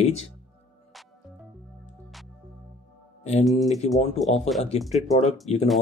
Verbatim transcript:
page. And if you want to offer a gifted product, you can